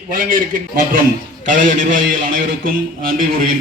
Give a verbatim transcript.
வழங்க இருக்கின்ற மற்றும் கழக நிர்வாகிகள் அனைவருக்கும் நன்றி கூறுகின்றேன்.